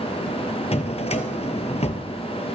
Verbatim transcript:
(no speech)